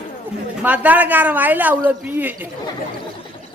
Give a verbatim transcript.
மத்தாளக்காரன் வாயில அவ்வளவு பீ